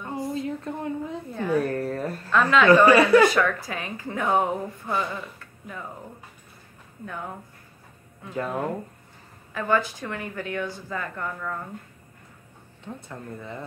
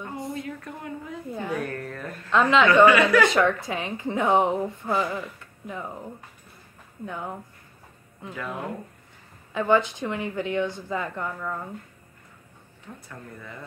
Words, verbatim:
Oh, you're going with yeah. me. I'm not going in the Shark Tank. No, fuck. No. No. Mm-mm. No? I've watched too many videos of that gone wrong. Don't tell me that.